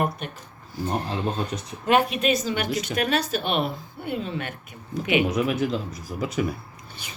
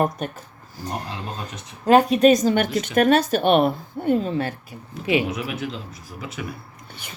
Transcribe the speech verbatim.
Tak. No, albo chociaż... Laki Day z numerkiem czternastym. O, moim numerkiem. No to może będzie dobrze, zobaczymy.